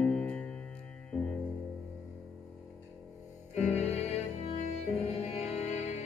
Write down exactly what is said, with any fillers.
(no speech)